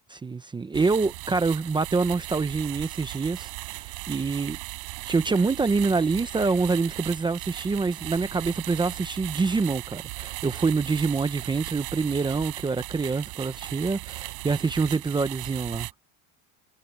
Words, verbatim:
Sim, sim. Eu, cara, eu bateu uma nostalgia em mim esses dias. E que eu tinha muito anime na lista, alguns animes que eu precisava assistir, mas na minha cabeça eu precisava assistir Digimon, cara. Eu fui no Digimon Adventure, o primeirão, que eu era criança quando eu assistia, e assisti uns episódiozinhos lá.